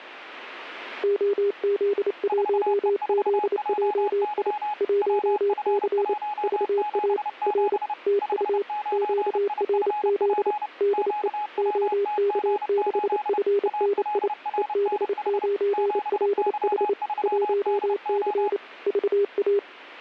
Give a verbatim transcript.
(no speech)